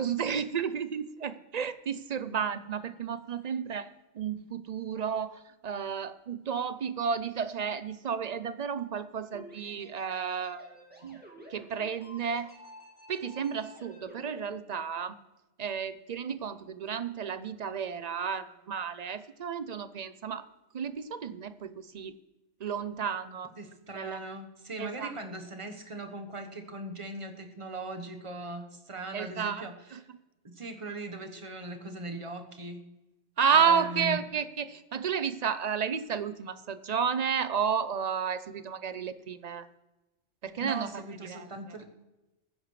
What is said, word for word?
tutte queste ripetizioni disturbanti, ma perché mostrano sempre un futuro eh, utopico, di, cioè distopico, è davvero un qualcosa di, eh, che prende, poi ti sembra assurdo, però in realtà eh, ti rendi conto che durante la vita vera, normale, effettivamente uno pensa, ma quell'episodio non è poi così lontano È dalla... strano. Sì, magari Esatto, quando se ne escono con qualche congegno tecnologico strano, ad esempio, esatto. sì, quello lì dove c'erano le cose negli occhi. Ah, ok, ok, Ehm, ok. Ma tu l'hai vista, eh, l'hai vista l'ultima stagione o eh, hai seguito magari le prime? Perché ne no, ho hanno fatte seguito soltanto diverse.